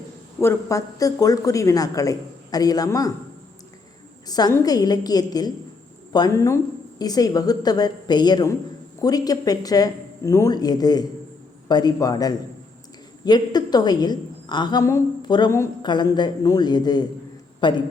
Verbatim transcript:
ஒரு பத்து கொள்குறி வினாக்களை அறியலாமா? சங்க இலக்கியத்தில் பண்ணும் இசை வகுத்தவர் பெயரும் குறிக்கப்பெற்ற நூல் எது? பரிபாடல். எட்டு தொகையில் அகமும் புறமும் கலந்த நூல் எது? பரி